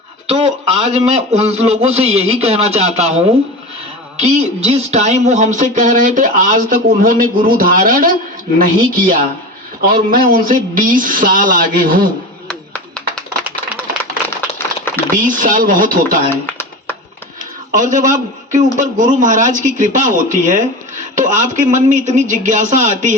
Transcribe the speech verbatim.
तो आज मैं उन लोगों से यही कहना चाहता हूं कि जिस टाइम वो हमसे कह रहे थे आज तक उन्होंने गुरु धारण नहीं किया, और मैं उनसे बीस साल आगे हूं। बीस साल बहुत होता है, और जब आपके ऊपर गुरु महाराज की कृपा होती है तो आपके मन में इतनी जिज्ञासा आती है